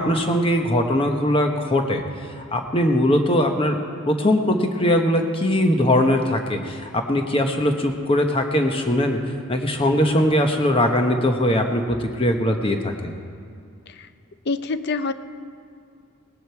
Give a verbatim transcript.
আপনার সঙ্গে এই ঘটনাগুলা ঘটে, আপনি মূলত আপনার প্রথম প্রতিক্রিয়াগুলা কি ধরনের থাকে? আপনি কি আসলে চুপ করে থাকেন, শুনেন? নাকি সঙ্গে, সঙ্গে আসলে রাগান্বিত হয়ে আপনি প্রতিক্রিয়াগুলা দিয়ে থাকেন? এই ক্ষেত্রে হয়